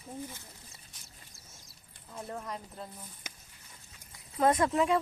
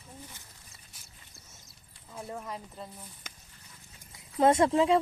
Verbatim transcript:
hello hi मित्रांनो, मला स्वप्न काय